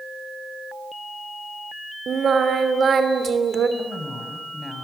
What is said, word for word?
My London Bridge.